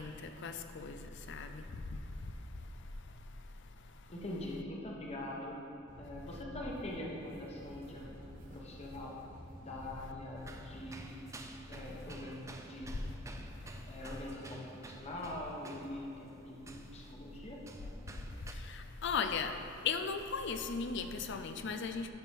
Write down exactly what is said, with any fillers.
com as coisas, sabe? Entendi, muito obrigado. É, você também teria recomendação de um profissional da área de, é, de é, organização profissional e, e psicologia? Olha, eu não conheço ninguém pessoalmente, mas a gente